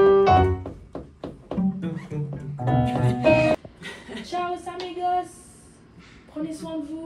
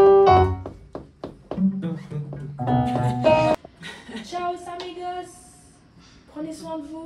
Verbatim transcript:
Ciao les amigos. Prenez soin de vous.